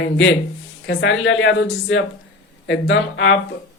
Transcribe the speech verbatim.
खेसारी लाल यादव जिसे आप एकदम आप